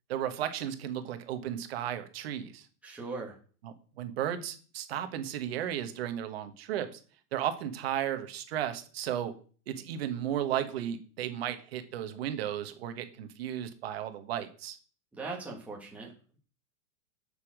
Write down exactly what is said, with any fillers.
The reflections can look like open sky or trees. Sure. Now, when birds stop in city areas during their long trips, they're often tired or stressed, so it's even more likely they might hit those windows or get confused by all the lights. That's unfortunate.